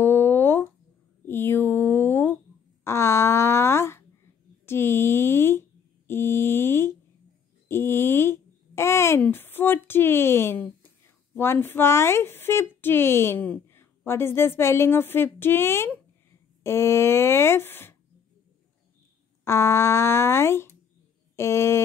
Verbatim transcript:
O U R T E E N. fourteen. one five, fifteen. What is the spelling of fifteen? F I A